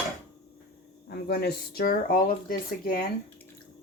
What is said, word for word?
I'm going to stir all of this again